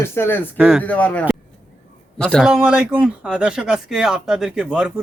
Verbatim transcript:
Challenge কেউ দিতে পারবে না। আসসালামু আলাইকুম দর্শক, আজকে আপনাদেরকে ভরপুর